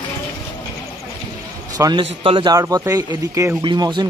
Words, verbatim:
সন্ন্যাসীর তলে যাওয়ার পথে এদিকে হুগলি মহসিন